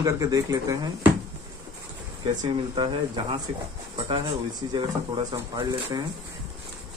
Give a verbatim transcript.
करके देख लेते हैं कैसे मिलता है। जहां से फटा है उसी जगह से थोड़ा सा हम फाड़ लेते हैं।